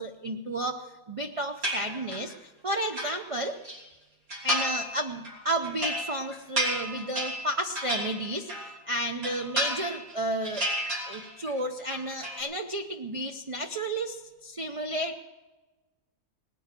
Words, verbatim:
into a bit of sadness. For example, and uh, up, upbeat songs uh, with the fast remedies and uh, major uh, chores and uh, energetic beats naturally stimulate